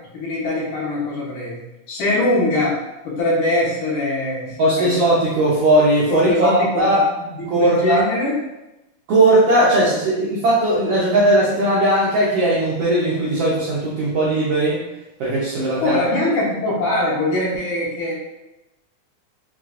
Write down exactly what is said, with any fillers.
stupidità di fare una cosa breve. Se è lunga potrebbe essere post esotico fuori fuori cotta, corta, corta, cioè il fatto la giocata della settimana bianca è che è in un periodo in cui di solito siamo tutti un po' liberi perché ci sono le vacanze. La bianca può fare, vuol dire che, che